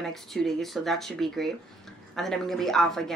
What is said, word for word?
the next two days, so that should be great. And then I'm going to be off again